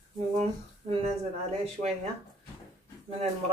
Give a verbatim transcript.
نقوم ننزل عليه شوية من المربى.